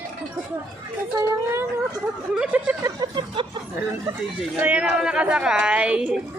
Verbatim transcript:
Masaya nga mo. Saya naman nakasakay.